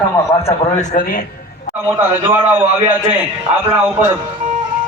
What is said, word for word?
પાછા પ્રવેશ કરીએ. મોટા રજવાડાઓ આવ્યા છે આપણા ઉપર